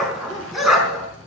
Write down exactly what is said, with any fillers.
(no speech)